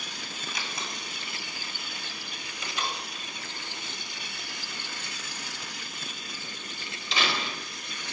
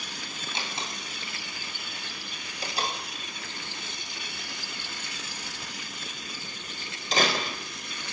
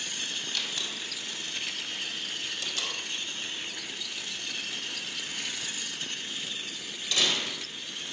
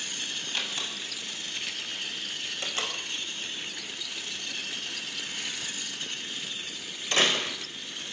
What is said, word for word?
(no speech)